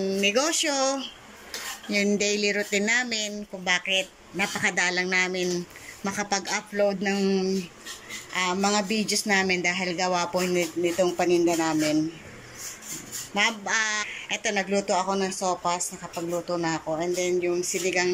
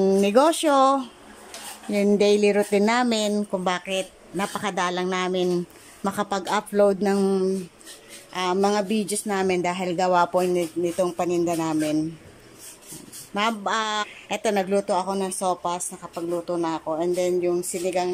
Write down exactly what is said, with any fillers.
negosyo, yung daily routine namin, kung bakit napakadalang namin makapag-upload ng uh, mga videos namin dahil gawa po nitong paninda namin. Uh, eto, nagluto ako ng sopas, nakapagluto na ako. And then yung sinigang